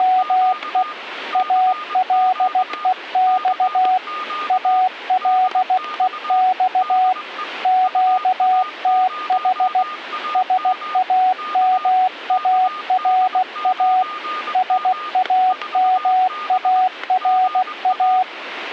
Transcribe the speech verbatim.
(no speech)